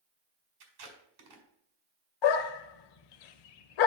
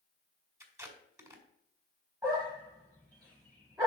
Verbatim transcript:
(no speech)